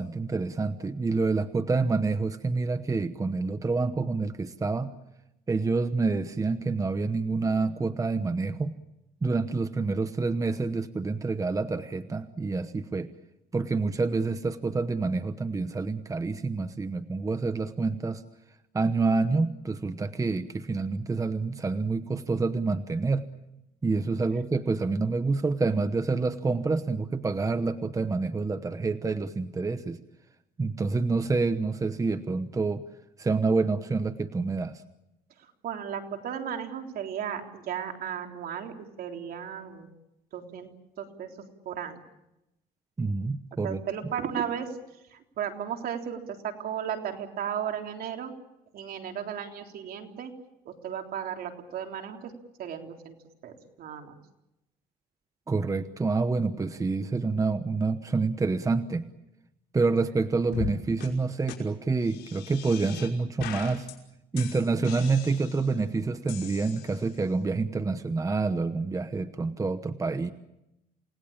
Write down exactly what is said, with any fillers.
Bastante interesante. Y lo de la cuota de manejo es que mira que con el otro banco con el que estaba, ellos me decían que no había ninguna cuota de manejo durante los primeros tres meses después de entregar la tarjeta y así fue. Porque muchas veces estas cuotas de manejo también salen carísimas y me pongo a hacer las cuentas año a año, resulta que, que finalmente salen, salen muy costosas de mantener. Y eso es algo que pues a mí no me gusta porque además de hacer las compras tengo que pagar la cuota de manejo de la tarjeta y los intereses. Entonces no sé, no sé si de pronto sea una buena opción la que tú me das. Bueno, la cuota de manejo sería ya anual y serían doscientos pesos por año. Ujú, O sea, usted lo correcto. paga una vez, pero vamos a decir, usted sacó la tarjeta ahora en enero, en enero del año siguiente, usted va a pagar la cuota de manejo que serían doscientos pesos, nada más. Correcto. Ah, bueno, pues sí, sería una, una opción interesante. Pero respecto a los beneficios, no sé, creo que, creo que podrían ser mucho más. Internacionalmente, ¿qué otros beneficios tendría en caso de que haga un viaje internacional o algún viaje de pronto a otro país?